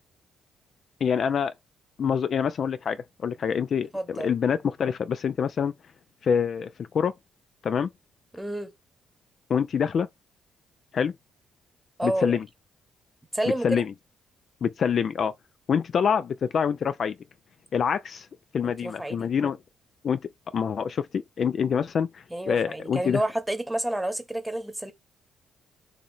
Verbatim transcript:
يعني انا مز... يعني مثلا اقول لك حاجه اقول لك حاجه انت اتفضل. البنات مختلفه، بس انت مثلا في في الكوره، تمام، امم. وانت داخله، حلو، اه. بتسلمي تسلم وكده. بتسلمي بتسلمي اه، وانت طالعه بتطلعي وانت رافعه ايدك. العكس في وانت المدينه، رافعه في ايدك؟ المدينه وانت، ما هو شفتي انت انت مثلا يعني ايه رافعه آه، ايدك؟ يعني وانت اللي هو داخل. حاطه ايدك مثلا على وسك كده كانك بتسلم؟